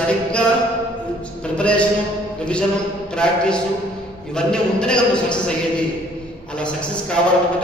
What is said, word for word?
సరిగ్గా preparation, revision, practice ఇవన్నీ ఉంటేనే కదా సక్సెస్ అయ్యేది. అలా సక్సెస్ కావాలనుకుంటే